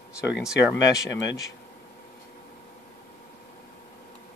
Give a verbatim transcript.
So we can see our mesh image.